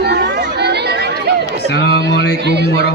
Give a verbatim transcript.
Assalamualaikum warahmatullahi wabarakatuh.